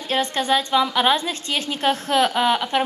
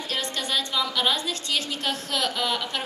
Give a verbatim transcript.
и рассказать вам о разных техниках оформления